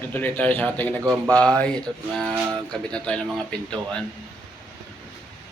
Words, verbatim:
Tutuloy tayo sa ating nagawang bahay. Ito, nagkabit na tayo ng mga pintuan.